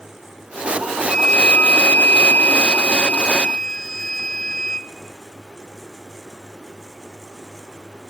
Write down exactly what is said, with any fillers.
(no speech)